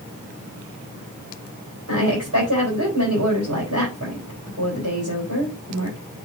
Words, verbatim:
I expect to have a good many orders like that, Frank, before the day's over. Mark